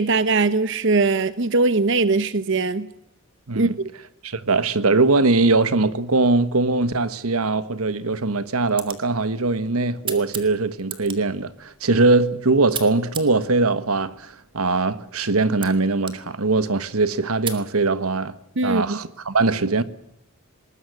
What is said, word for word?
大概就是一周以内的时间。嗯，嗯，是的，是的。如果你有什么公共公共假期啊，或者有什么假的话，刚好一周以内，我其实是挺推荐的。其实如果从中国飞的话，啊、时间可能还没那么长；如果从世界其他地方飞的话，啊、嗯。航航班的时间